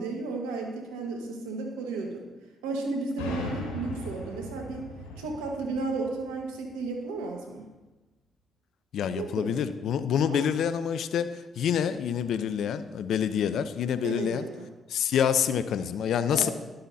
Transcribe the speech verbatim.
O gayet de kendi ısısını da koruyordu. Ama şimdi bizde bir lüks oldu. Mesela bir çok katlı binada ortalama yüksekliği yapılamaz mı? Ya yapılabilir. Bunu, bunu belirleyen ama işte yine yine belirleyen belediyeler, yine belirleyen siyasi mekanizma. Yani nasıl